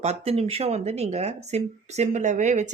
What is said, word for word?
பத்து நிமிஷம் வந்து நீங்கள் சிம் சிம்மிலவே வச்சு